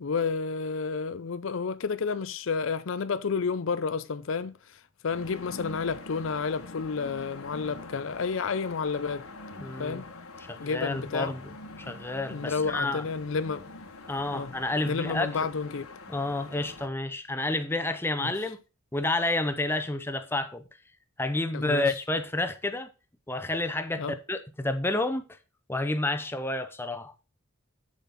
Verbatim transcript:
و... وب- هو كده كده مش احنا هنبقى طول اليوم بره اصلا، فاهم؟ فنجيب مثلا علب تونة، علب فول، آه، معلب ك... اي اي معلبات، مم. فاهم؟ جبن شغال بتاع، برضو. شغال بس نروق على انا. الدنيا، نلم. اه اه، انا الف نلم ب من اكل. بعض ونجيب. اه قشطه ماشي، انا الف ب اكل يا معلم. ماشي. وده عليا ما تقلقش، مش هدفعكم. هجيب آه، ماشي. شويه فراخ كده، وهخلي الحاجه اه. تتب- تتبلهم. وهجيب معايا الشوايه بصراحه.